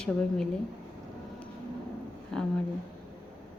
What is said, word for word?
সবাই মিলে আমার